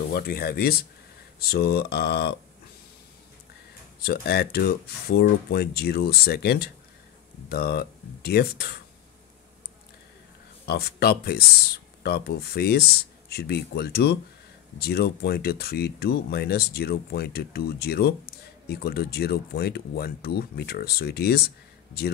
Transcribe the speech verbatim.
So what we have is, so uh, so at uh, four point zero second, the depth of top face top of face should be equal to zero point three two minus zero point two zero equal to zero point one two meters. So it is